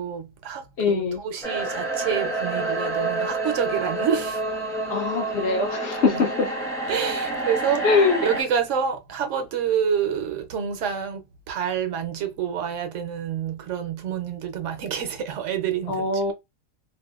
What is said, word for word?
학 그 예. 도시 자체의 분위기가 너무나 학구적이라는. 아 그래요? 그래서 여기 가서 하버드 동상 발 만지고 와야 되는 그런 부모님들도 많이 계세요. 애들이 있는 집. 어.